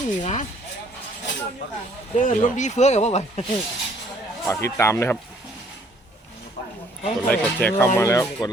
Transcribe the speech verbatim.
นี่นะเดินลงดีเฟื่อกับว่าวันฝากติดตามนะครับกดไลค์กดแชร์เข้ามาแล้วกด